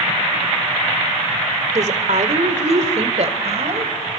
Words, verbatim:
'Cause I didn't really think that. I